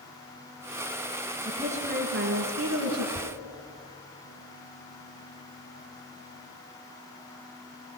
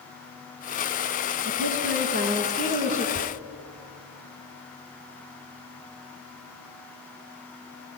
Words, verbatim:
Additionally, by speeding